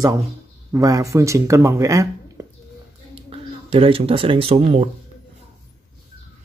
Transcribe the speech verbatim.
dòng và phương trình cân bằng với áp. Từ đây chúng ta sẽ đánh số một.